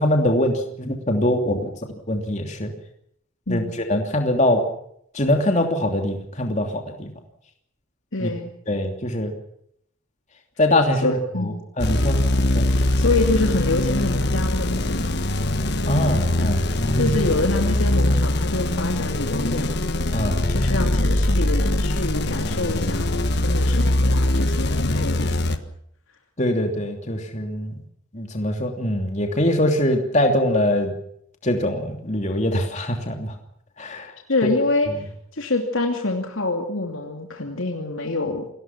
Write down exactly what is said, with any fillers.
他们的问题，就是很多我们自己的问题也是，是只能看得到，只能看到不好的地方，看不到好的地方。你嗯，对，就是在大城市，所以嗯，嗯，你说，所以就是很流行那种加分制，啊，嗯就是有的那些农场，它就发展旅游业嘛，就嗯是让城市里的人去感受一下农村的生活啊，这些很有意思。对对对，就是嗯，怎么说？嗯，也可以说是带动了这种旅游业的发展吧。是因为就是单纯靠务农，肯定没有